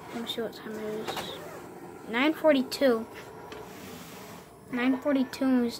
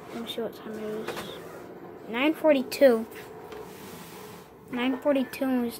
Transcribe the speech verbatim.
Let me see what time it is. nine forty-two. nine forty-two, and we